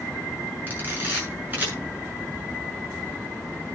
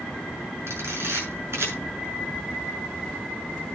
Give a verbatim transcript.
(no speech)